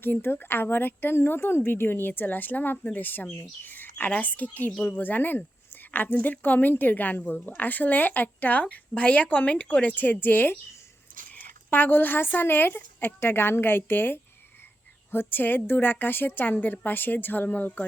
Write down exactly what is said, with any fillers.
কিন্তু আবার একটা নতুন ভিডিও নিয়ে চলে আসলাম আপনাদের সামনে। আর আজকে কি বলবো জানেন, আপনাদের কমেন্টের গান বলবো। আসলে একটা ভাইয়া কমেন্ট করেছে যে পাগল হাসানের একটা গান গাইতে, হচ্ছে দূর আকাশে চাঁদের পাশে ঝলমল করে।